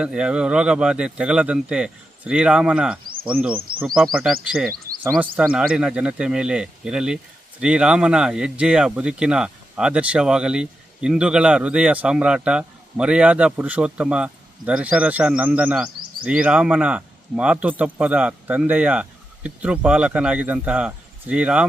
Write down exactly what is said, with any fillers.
ರೋಗ ಬಾಧೆ ತೆಗಲದಂತೆ ಶ್ರೀರಾಮನ ಒಂದು ಕೃಪಾ ಕಟಾಕ್ಷೆ ಸಮಸ್ತ ನಾಡಿನ ಜನತೆ ಮೇಲೆ ಇರಲಿ. ಶ್ರೀರಾಮನ ಹೆಜ್ಜೆಯ ಬದುಕಿನ ಆದರ್ಶವಾಗಲಿ. ಹಿಂದೂಗಳ ಹೃದಯ ಸಾಮ್ರಾಟ ಮರ್ಯಾದ ಪುರುಷೋತ್ತಮ ದಶರಥ ನಂದನ ಶ್ರೀರಾಮನ ಮಾತು ತಪ್ಪದ ತಂದೆಯ ಪಿತೃಪಾಲಕನಾಗಿದ್ದಂತಹ ಶ್ರೀರಾಮ